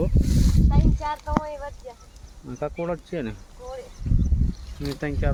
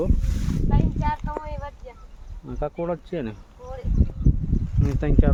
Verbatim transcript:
ત્રણ ચાર તો હોય વચ્ચે કાકોડ જ છે ને ત્રણ ચાર